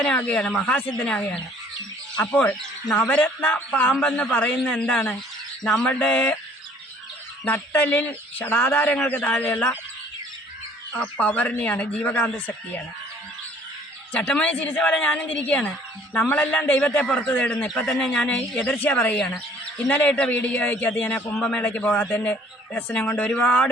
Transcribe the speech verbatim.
ആകുകയാണ്, മഹാസിദ്ധനാകുകയാണ്. അപ്പോൾ നവരത്ന പാമ്പെന്ന് പറയുന്നത് എന്താണ്? നമ്മളുടെ നട്ടലിൽ ഷടാധാരങ്ങൾക്ക് താഴെയുള്ള ആ പവറിനെയാണ്, ജീവകാന്ത ശക്തിയാണ്. ചട്ടമണി ചിരിച്ച പോലെ ഞാനും തിരിക്കുകയാണ്. നമ്മളെല്ലാം ദൈവത്തെ പുറത്ത് തേടുന്നു. ഇപ്പം തന്നെ ഞാൻ എതിർച്ച പറയുകയാണ്. ഇന്നലെ ഇട്ട വീഡിയോയ്ക്കകത്ത് ഞാൻ കുംഭമേളയ്ക്ക് പോകാത്തതിൻ്റെ വ്യസനം കൊണ്ട് ഒരുപാട്